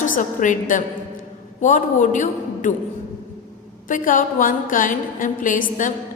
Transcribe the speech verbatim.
to separate them. What would you do? Pick out one kind and place them